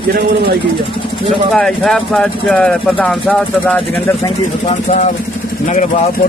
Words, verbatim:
ਜਿਹਨਾਂ ਵੱਲੋਂ ਬਣਾਈ ਗਈ ਆ। ਭਾਈ ਸਾਹਿਬ ਪ੍ਰਧਾਨ ਸਾਹਿਬ ਸਰਦਾਰ ਜੋਗਿੰਦਰ ਸਿੰਘ ਜੀ ਸਰਪੰਚ ਸਾਹਿਬ ਨਗਰ ਬਾਗਪੁਰ